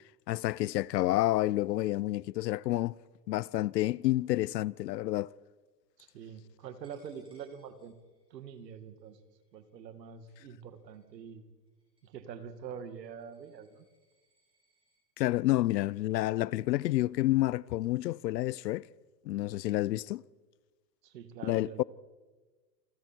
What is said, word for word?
hasta que se acababa y luego veía muñequitos. Era como bastante interesante, la verdad. Sí. ¿Cuál fue la película que marcó en tu niñez entonces? ¿Cuál fue la más importante y, y que tal vez todavía veas, ¿no? Claro, no, mira, la, la película que yo digo que marcó mucho fue la de Shrek. No sé si la has visto. Sí, La claro, del, la vi.